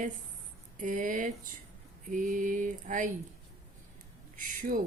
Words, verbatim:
S H A I, show.